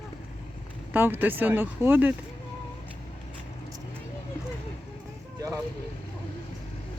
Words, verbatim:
Там хтось воно ходить.